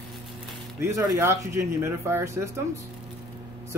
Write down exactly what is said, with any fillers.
These are the oxygen humidifier systems.